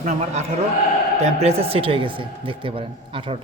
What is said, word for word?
আমার আঠারো temperature set হয়ে গেছে, দেখতে পারেন আঠারো